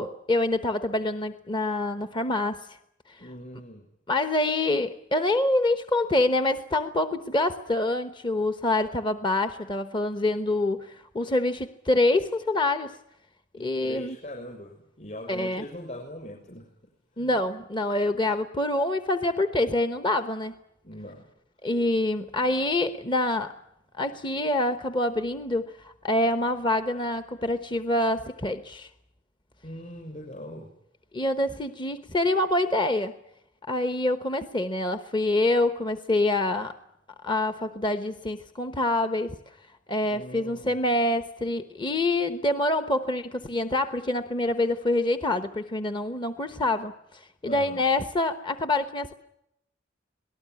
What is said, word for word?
eu ainda tava trabalhando na, na, na farmácia. Hum. Mas aí, eu nem, nem te contei, né? Mas tava um pouco desgastante, o salário tava baixo, eu tava fazendo um serviço de três funcionários. E... Caramba, e obviamente é... eles não davam um aumento, né? Não, não, eu ganhava por um e fazia por três, aí não dava, né? Não. E aí, na, aqui acabou abrindo é, uma vaga na cooperativa Sicredi. Hum, legal. E eu decidi que seria uma boa ideia. Aí eu comecei, né? Ela fui eu, comecei a, a faculdade de Ciências Contábeis, é, hum. fiz um semestre e demorou um pouco para mim conseguir entrar, porque na primeira vez eu fui rejeitada, porque eu ainda não, não cursava. E daí hum. nessa, acabaram que nessa